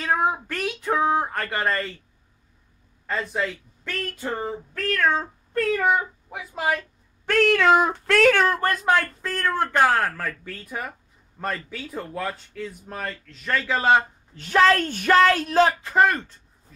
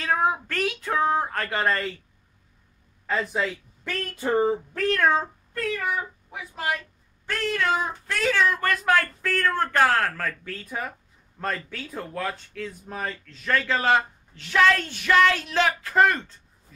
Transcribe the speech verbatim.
beater, beater. I got a, as a beater, beater, beater. Where's my beater, beater? Where's my beater gone? My beta, my beta watch is my Jaeger, Jay Jay LeCoute.